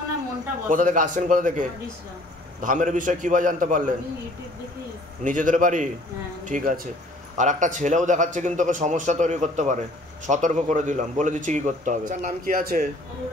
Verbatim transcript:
কোথা থেকে আসছেন? কোথা থেকে? ধামের বিষয় কিভাবে জানতে পারলেন? নিজেদের বাড়ি? ঠিক আছে। আর একটা ছেলেও দেখাচ্ছে কিন্তু ওকে সমস্যা তৈরি করতে পারে, সতর্ক করে দিলাম, বলে দিচ্ছি কি করতে হবে। নাম কি আছে?